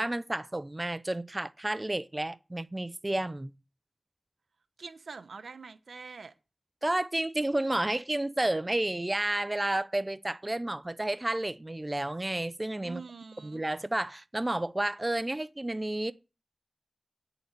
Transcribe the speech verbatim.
ว่ามันสะสมมาจนขาดธาตุเหล็กและแมกนีเซียมกินเสริมเอาได้ไหมเจ๊ก็จริงๆคุณหมอให้กินเสริมไอ้ยาเวลาไปบริจาคเลือดหมอเขาจะให้ธาตุเหล็กมาอยู่แล้วไงซึ่งอันนี้มันผสมอยู่แล้วใช่ป่ะแล้วหมอบอกว่าเออเนี่ยให้กินอันนี้